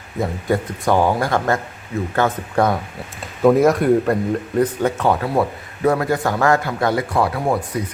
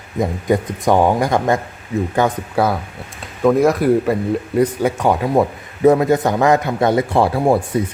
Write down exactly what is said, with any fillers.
อย่างเจ็ดสิบสองนะครับ Mac อยู่เก้าสิบเก้าตรงนี้ก็คือเป็น list record ทั้งหมดโดยมันจะสามารถทำการ record ทั้งหมดสี่สิบ